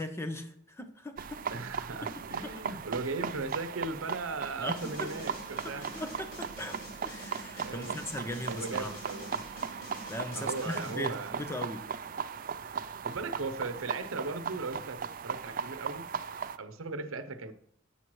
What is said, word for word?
aquel. Lo que es, profesor, es que el para. O sea. كان مسلسل جميل بصراحة. لا مسلسل بيت بيته قوي. خد بالك هو في العترة برضه لو انت اتفرجت على كبير قوي. ابو مصطفى غريب في العترة كان